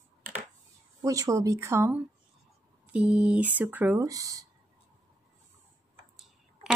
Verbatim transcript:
which will become the sucrose.